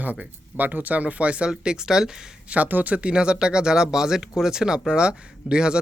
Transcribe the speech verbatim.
হবে। বাট হচ্ছে আমরা ফয়সাল টেক্সটাইল সাথে হচ্ছে তিন হাজার টাকা যারা বাজেট করেছেন আপনারা দুই হাজার